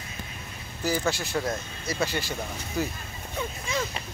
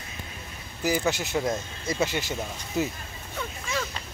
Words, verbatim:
তুই এই পাশে সরে আয়, এই পাশে এসে দাঁড়া তুই।